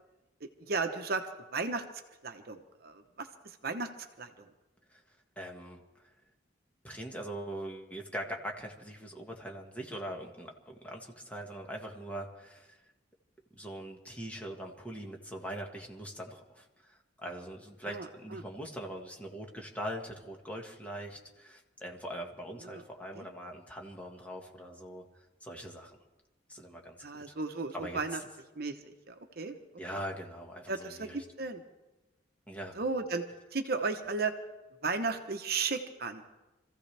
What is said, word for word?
Äh, ja, du sagst Weihnachtskleidung. Äh, was ist Weihnachtskleidung? Ähm, Print, also jetzt gar gar kein spezifisches Oberteil an sich oder irgend 'n irgend 'n Anzugsteil, sondern einfach nur so 'n T-Shirt oder 'n Pulli mit so weihnachtlichen Mustern drauf. Also, so vielleicht Ah, nicht mal ah. Mustern, aber 'n bisschen rot gestaltet, rot-gold vielleicht. Ähm, vor allem bei uns halt Ah, vor allem oder okay. mal 'n Tannenbaum drauf oder so. Solche Sachen sind immer ganz Ah, gut. so so Aber so jetzt weihnachtlich mäßig. Ja, okay, Ja, okay. genau, einfach Ja, so in das die ergibt Richtung. Sinn. Ja. So, dann zieht ihr euch alle weihnachtlich schick an.